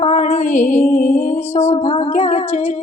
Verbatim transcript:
आणि सौभाग्याचे